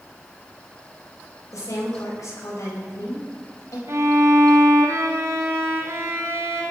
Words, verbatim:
The same works called dynamically.